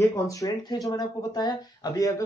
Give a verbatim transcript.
ये कॉन्स्ट्रेंट थे जो मैंने आपको बताया। अभी अगर